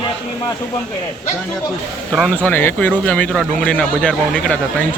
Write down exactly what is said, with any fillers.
ત્રણસો ને એકવીસ રૂપિયા મિત્રો ડુંગળીના બજાર ભાવ નીકળ્યા હતા. ત્રણસો